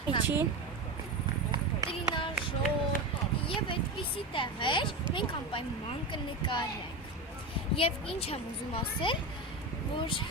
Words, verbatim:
Ինչի՞։ Տրինաժոր եւ այդպիսի տեղեր մենք անպայման կնկարենք։ Եվ ինչ եմ ուզում ասել, որ